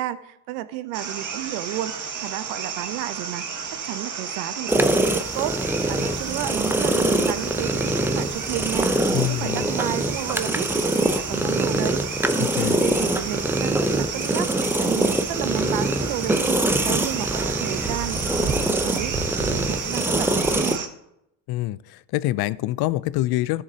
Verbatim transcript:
a, với cả thêm vào thì mình cũng hiểu luôn, là đã, gọi là, bán lại rồi mà, chắc chắn là cái giá thì nó sẽ tốt. Và nói chung á, nếu như mà mình bán như thế thì cũng phải chụp hình này, cũng phải đăng bài, xong rồi, gọi là, viết chia sẻ vào trong đồ đấy. Thì trên thì mình cũng sẽ, gọi là, cân nhắc, tại vì rất là muốn bán cái đồ đấy thôi, thế nhưng mà không có thời gian để đấy, đang rất là khó. Ừm, thế thì bạn cũng có một cái tư duy rất